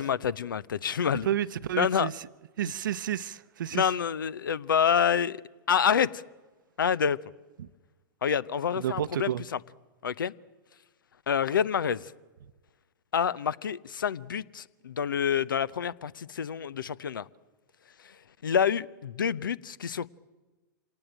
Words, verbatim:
mal, t'as du mal, t'as du mal. C'est pas huit, c'est pas huit, c'est six, six, c'est six. Non, non, bah... Ah, arrête. Arrête de répondre. Regarde, on va refaire un problème quoi. Plus simple, ok euh, Riyad Mahrez a marqué cinq buts dans, le, dans la première partie de saison de championnat. Il a eu deux buts qui sont